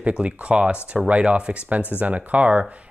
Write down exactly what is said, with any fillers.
typically cost to write off expenses on a car